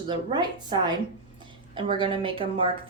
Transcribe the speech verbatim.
to the right side, and we're going to make a mark